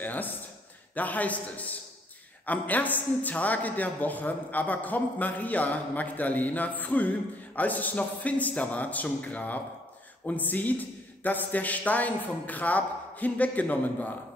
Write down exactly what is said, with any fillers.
erst. Da heißt es: Am ersten Tage der Woche aber kommt Maria Magdalena früh, als es noch finster war, zum Grab und sieht, dass der Stein vom Grab hinweggenommen war.